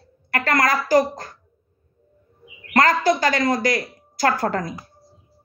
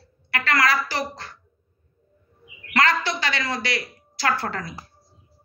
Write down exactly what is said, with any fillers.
একটা মারাত্মক মারাত্মক তাদের মধ্যে ছটফটানি।